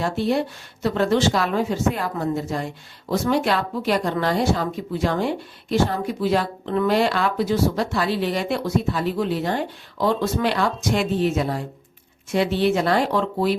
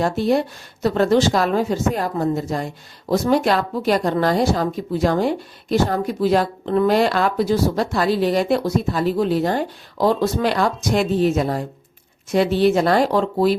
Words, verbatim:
जाती है तो प्रदोष काल में फिर से आप मंदिर जाएं। उसमें क्या आपको क्या करना है शाम की पूजा में कि शाम की पूजा में आप जो सुबह थाली ले गए थे उसी थाली को ले जाएं और उसमें आप छह दिए जलाएं छह दिए जलाएं और कोई